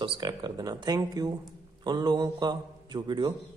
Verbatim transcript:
Subscribe कर देना। Thank you उन लोगों का जो वीडियो